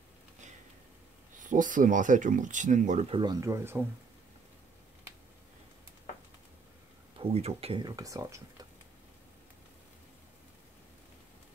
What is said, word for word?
소스 맛에 좀 묻히는 거를 별로 안 좋아해서 보기 좋게 이렇게 쌓아줍니다.